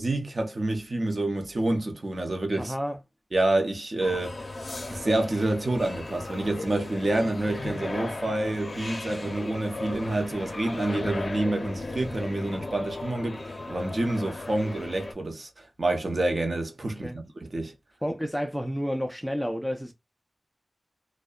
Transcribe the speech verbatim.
Musik hat für mich viel mit so Emotionen zu tun. Also wirklich, Aha. ja, ich äh, sehr auf die Situation angepasst. Wenn ich jetzt zum Beispiel lerne, dann höre ich gerne so Lo-Fi-Beats, einfach nur ohne viel Inhalt, so was Reden angeht, damit ich nebenbei konzentriert kann und mir so eine entspannte Stimmung gibt. Aber im Gym so Funk oder Elektro, das mache ich schon sehr gerne, das pusht mich Okay. dann so richtig. Funk ist einfach nur noch schneller, oder? Es ist